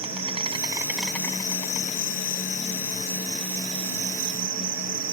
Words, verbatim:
(no speech)